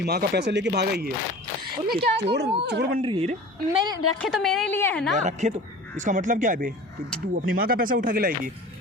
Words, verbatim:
माँ का पैसा लेके भागा ही है। मैं क्या चोर चोर बन रही है रे। मेरे रखे तो मेरे लिए है ना। रखे तो इसका मतलब क्या है बे? तू अपनी माँ का पैसा उठा के लाएगी?